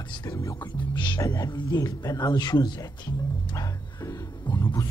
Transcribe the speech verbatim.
İstedim yok edilmiş. Önemli değil, ben alışığım zaten. Onu bu